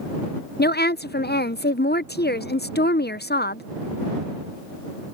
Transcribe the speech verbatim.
No answer from Anne, save more tears and stormier sobs.